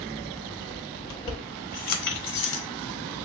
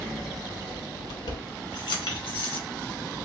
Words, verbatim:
(no speech)